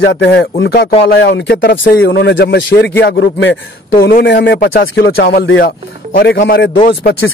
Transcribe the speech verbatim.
जाते हैं, उनका कॉल आया, उनके तरफ से ही उन्होंने जब मैं शेयर किया ग्रुप में तो उन्होंने हमें पचास किलो चावल दिया और एक हमारे दोस्त पच्चीस